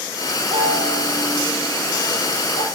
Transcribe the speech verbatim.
(no speech)